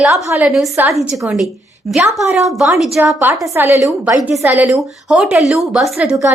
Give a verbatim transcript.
లాభాలను సాధించుకోండి. వ్యాపార, వాణిజ్య, పాఠశాలలు, వైద్యశాలలు, హోటళ్లు, వస్త్ర దుకాణాలు